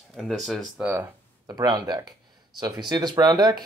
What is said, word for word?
and this is the, the brown deck. So if you see this brown deck,